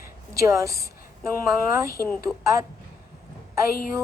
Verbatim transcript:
Diyos ng mga Hindu at ayu